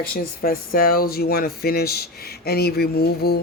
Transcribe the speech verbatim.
for cells. You want to finish any removal